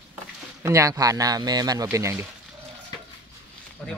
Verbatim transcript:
มันยางผ่านหน้าแม่มันมาเป็นอย่างดี